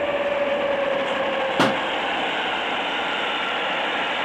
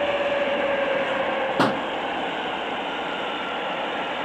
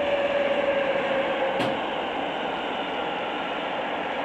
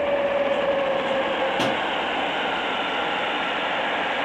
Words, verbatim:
(no speech)